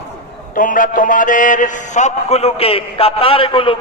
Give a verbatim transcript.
তোমরা তোমাদের সবগুলোকে কাতারগুলো